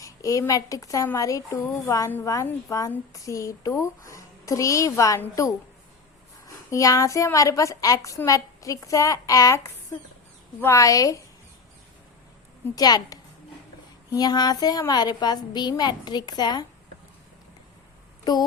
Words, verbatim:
ए matrix है हमारी to one one one three to three one two. यहाँ से हमारे पास एक्स मैट्रिक्स है एक्स वाई जेड। यहाँ से हमारे पास बी मैट्रिक्स है टू